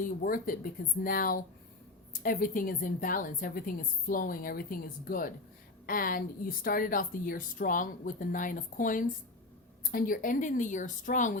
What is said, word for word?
worth it, because now everything is in balance, everything is flowing, everything is good. And you started off the year strong with the Nine of Coins, and you're ending the year strong with